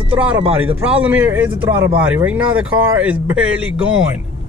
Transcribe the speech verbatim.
The throttle body. The problem here is the throttle body. Right now the car is barely going.